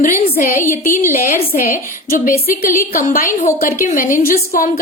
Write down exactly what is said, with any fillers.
fibrils है, ये तीन लेयर्स है जो बेसिकली कंबाइन होकर के मेनिंजेस फॉर्म